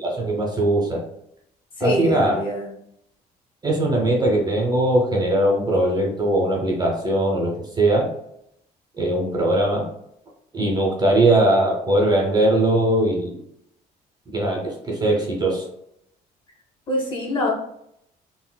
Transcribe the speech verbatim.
la que más se usa. Así que Sí, nada, olvidar. es una meta que tengo, generar un proyecto o una aplicación o lo que sea, eh, un programa, y me gustaría poder venderlo y que, nada, que, que sea exitoso. Pues sí, no.